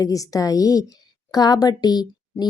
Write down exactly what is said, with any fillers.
కలిగిస్తాయి. కాబట్టి నీ